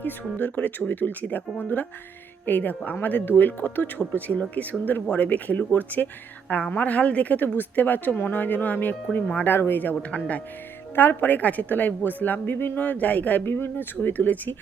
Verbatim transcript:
কি সুন্দর করে ছবি তুলছি দেখো বন্ধুরা। এই দেখো আমাদের দোয়েল কত ছোট ছিল, কি সুন্দর বরফে খেলু করছে। আর আমার হাল দেখে তো বুঝতে পারছো, মনে হয় যেন আমি এক্ষুনি মার্ডার হয়ে যাব ঠান্ডায়। তারপরে গাছের তলায় বসলাম, বিভিন্ন জায়গায় বিভিন্ন ছবি তুলেছি।